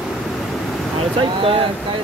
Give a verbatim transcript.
Ale co?